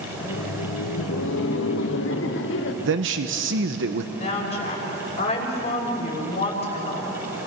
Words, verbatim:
Then she seized it with... Now, Jack, I'm fond of you and want to help.